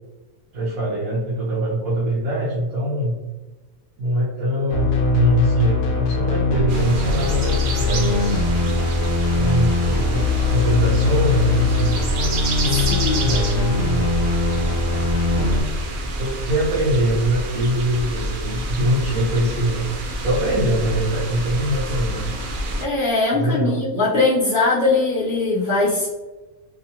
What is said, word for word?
Eu te falei, né, que eu trabalho com contabilidade, então não é tão assim, como se uma empresa tradicional, eu fui aprendendo, né, e não tinha conhecimento. Estou aprendendo, na verdade, não tem muito, É, é um né? caminho. O aprendizado, ele, ele vai